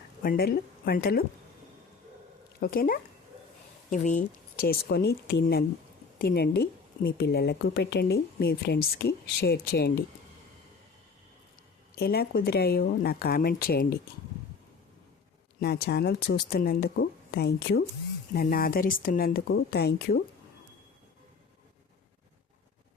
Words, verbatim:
వంటలు వంటలు ఓకేనా? ఇవి చేసుకొని తిన్న తినండి, మీ పిల్లలకు పెట్టండి, మీ ఫ్రెండ్స్కి షేర్ చేయండి. ఎలా కుదిరాయో నాకు కామెంట్ చేయండి. నా ఛానల్ చూస్తున్నందుకు థ్యాంక్ యూ, నన్ను ఆదరిస్తున్నందుకు థ్యాంక్ యూ.